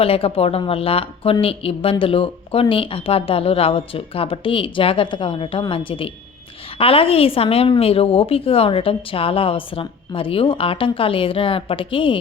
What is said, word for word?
లేకపోవడం వల్ల కొన్ని ఇబ్బందులు, కొన్ని అపార్థాలు రావచ్చు. కాబట్టి జాగ్రత్తగా ఉండటం మంచిది. అలాగే ఈ సమయం మీరు ఓపికగా ఉండటం చాలా అవసరం. మరియు ఆటంకాలు ఎదురైనప్పటికీ